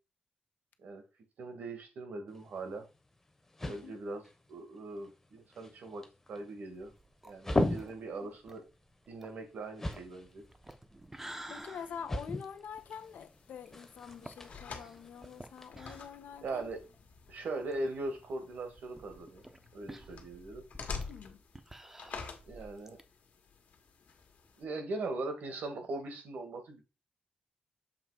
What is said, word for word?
Yani fikrimi değiştirmedim hala. Önce biraz ıı, insan için vakit kaybı geliyor. Yani birinin bir arasını dinlemekle aynı şey bence. Peki mesela oyun oynarken de, de insan bir şey kazanmıyor. Mesela oyun oynarken... Yani şöyle el göz koordinasyonu kazanıyor. Öyle söyleyebilirim. Hmm. Yani, yani genel olarak insanın hobisinin olması